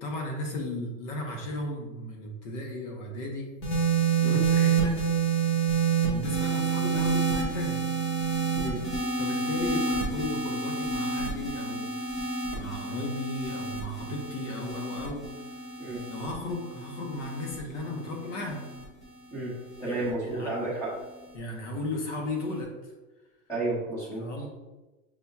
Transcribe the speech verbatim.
طبعا الناس اللي انا بعاشرهم من ابتدائي او اعدادي دول في حته، بالنسبه لاصحاب القهوه دول في حته تانيه. فبالتالي يبقى كل خروجاتي مع اهلي او مع قرايبي او مع خطيبتي او او او مم. لو هخرج هخرج مع الناس اللي انا متربي معاهم. مم. تمام، مظبوط، يعني عندك حق. يعني هقول لاصحابي دولت. ايوه مظبوط. اه